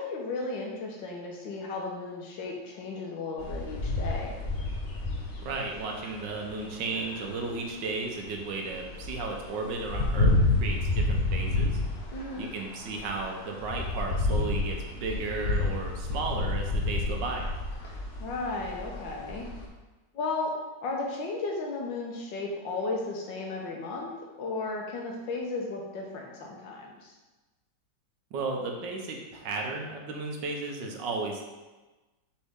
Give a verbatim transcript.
actually really interesting to see how the moon's shape changes a little bit each day. Right, watching the moon change a little each day is a good way to see how its orbit around Earth creates different phases. You Hmm. can see how the bright part slowly gets bigger or smaller as the days go by. Right, okay. Well, are the changes in the moon's shape always the same every month, or can the phases look different sometimes? Well, the basic pattern of the moon's phases is always